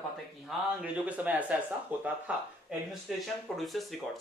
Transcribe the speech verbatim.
पाते हैं कि हाँ अंग्रेजों के समय ऐसा ऐसा होता था। Administration produces records.